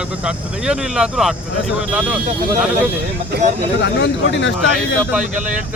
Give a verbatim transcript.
ಆಗ್ತದೆ, ಏನು ಇಲ್ಲ ಆದ್ರೂ ಆಗ್ತದೆ. ಹನ್ನೊಂದು ಕೋಟಿ ನಷ್ಟ ಆಗಿದೆ.